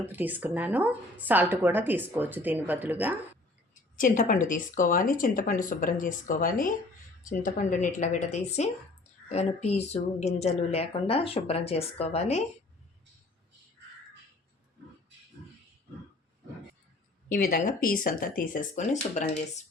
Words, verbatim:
తీసుకున్నాను. సాల్ట్ కూడా తీసుకోవచ్చు దీని బదులుగా. చింతపండు తీసుకోవాలి. చింతపండు శుభ్రం చేసుకోవాలి. చింతపండుని ఇట్లా విడదీసి ఏమైనా పీచు గింజలు లేకుండా శుభ్రం చేసుకోవాలి. ఈ విధంగా పీస్ అంతా తీసేసుకొని శుభ్రం చేసి